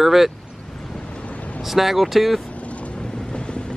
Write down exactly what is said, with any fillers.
Serve it. Snaggletooth.